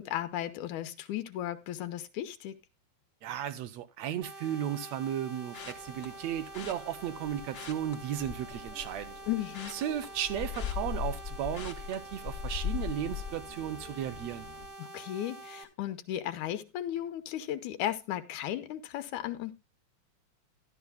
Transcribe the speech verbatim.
Arbeit oder Streetwork besonders wichtig? Ja, also so Einfühlungsvermögen, Flexibilität und auch offene Kommunikation, die sind wirklich entscheidend. Mhm. Es hilft, schnell Vertrauen aufzubauen und kreativ auf verschiedene Lebenssituationen zu reagieren. Okay. Und wie erreicht man Jugendliche, die erstmal kein Interesse an